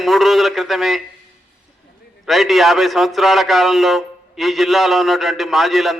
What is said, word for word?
మూడు రోజుల క్రితమే రైట్ యాభై సంవత్సరాల కాలంలో ఈ జిల్లాలో ఉన్నటువంటి మాజీలందరూ